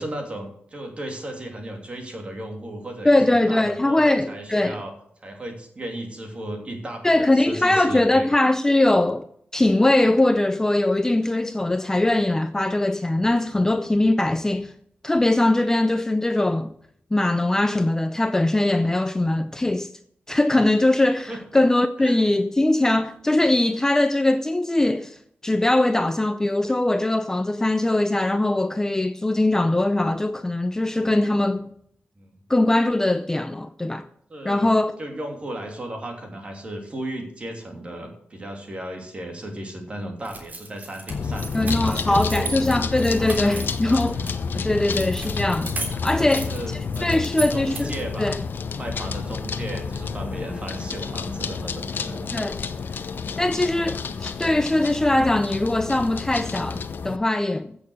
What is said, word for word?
是那种就对设计很有追求的用户，或者对对对，他会才需要才会愿意支付一大笔。对，肯定他要觉得他是有品味或者说有一定追求的，才愿意来花这个钱。那很多平民百姓，特别像这边就是这种码农啊什么的，他本身也没有什么 taste， 他可能就是更多是以金钱，就是以他的这个经济指标为导向，比如说我这个房子翻修一下，然后我可以租金涨多少，就可能这是跟他们更关注的点了，对吧？然后就用户来说的话，可能还是富裕阶层的比较需要一些设计师，那种大别墅在山顶上，有那种豪宅，就像对对对对，然后对对对是这样，而且对设计师对卖房的中介就是帮别人翻修房子的那种，对，但其实对于设计师来讲，你如果项目太小的话，也